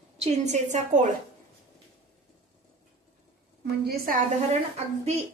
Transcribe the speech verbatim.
चिंचेचा कोळ, म्हणजे साधारण अगदी